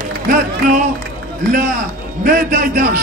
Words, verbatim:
Maintenant, la médaille d'argent.